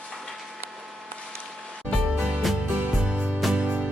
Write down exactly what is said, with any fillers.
(no speech)